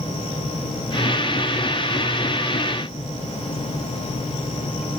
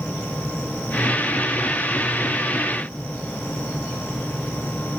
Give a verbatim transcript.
(no speech)